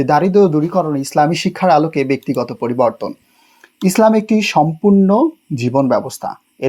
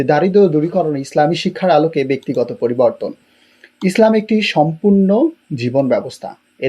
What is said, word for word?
দারিদ্র্য দূরীকরণ ইসলামী শিক্ষার আলোকে ব্যক্তিগত পরিবর্তন। ইসলাম একটি সম্পূর্ণ জীবন ব্যবস্থা।